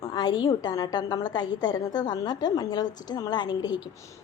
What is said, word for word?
അരിയും ഇട്ടാണ് കേട്ടോ നമ്മൾ കൈ തരുന്നത്. തന്നിട്ട് മഞ്ഞൾ വെച്ചിട്ട് നമ്മൾ അനുഗ്രഹിക്കും.